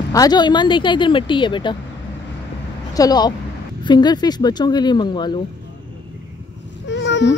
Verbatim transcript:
आ जाओ ईमान, देखना इधर मिट्टी है बेटा। चलो आओ। फिंगर फिश बच्चों के लिए मंगवा लो।